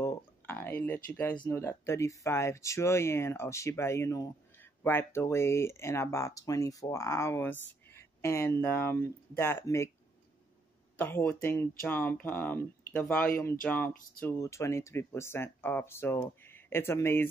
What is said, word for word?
So I let you guys know that thirty-five trillion of Shiba Inu wiped away in about twenty-four hours, and um, that make the whole thing jump. Um, the volume jumps to twenty-three percent up. So it's amazing.